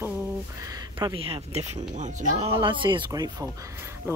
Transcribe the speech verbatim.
apple. Probably have different ones. You know, all I see is grateful.